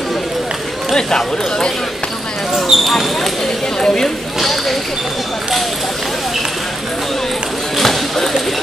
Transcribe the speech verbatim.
¿Dónde está, boludo? ¿Todo bien?